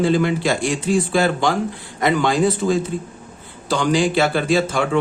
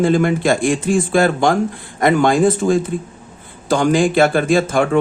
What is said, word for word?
element क्या ए three square one and minus two A three, तो हमने क्या कर दिया थर्ड रो